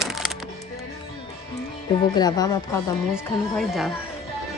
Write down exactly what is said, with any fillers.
Eu vou gravar, mas por causa da música não vai dar.